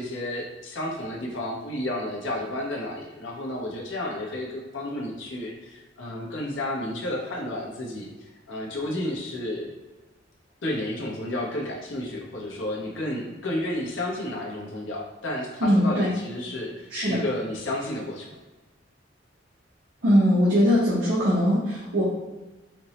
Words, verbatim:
一些相同的地方、不一样的价值观在哪里。然后呢，我觉得这样也可以帮助你去，嗯，更加明确的判断自己，嗯，究竟是对哪一种宗教更感兴趣，或者说你更更愿意相信哪一种宗教。但他说到底其实是一个你相信的过程。嗯，我觉得怎么说，可能我。